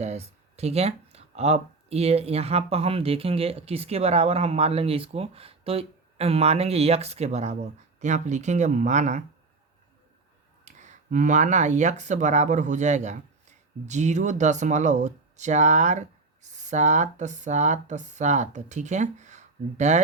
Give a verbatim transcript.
Dash, ठीक है। अब ये यहाँ पर हम देखेंगे किसके बराबर हम मान लेंगे इसको, तो मानेंगे यक्स के बराबर। तो यहाँ पर लिखेंगे माना माना यक्स बराबर हो जाएगा जीरो दशमलव चार सात सात सात, ठीक है, डैश